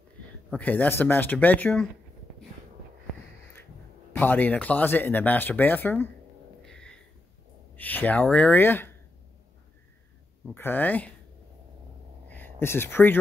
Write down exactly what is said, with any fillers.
Okay, that's the master bedroom. Potty and a closet in the master bathroom. Shower area. Okay. This is pre